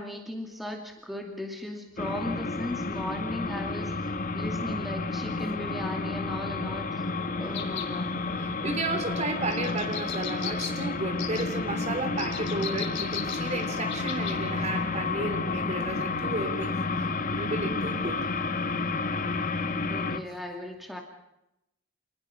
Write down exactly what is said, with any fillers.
making such good dishes from the since morning. I was listening like chicken biryani and all and all. Oh my god. You can also try paneer butter masala. No, it's too good. There is a masala packet over it. You can see the instruction and you can add paneer and make it as like too yummy. It will be like too good. Okay, I will try.